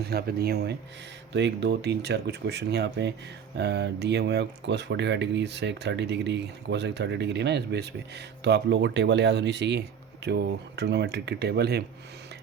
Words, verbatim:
यहाँ पे दिए हुए हैं। तो एक दो तीन चार कुछ क्वेश्चन यहाँ पे दिए हुए हैं, कोस फोर्टी फाइव डिग्री सेक थर्टी डिग्री कोस एक थर्टी डिग्री ना, इस बेस पे। तो आप लोगों को टेबल याद होनी चाहिए, जो ट्रिग्नोमेट्रिक की टेबल है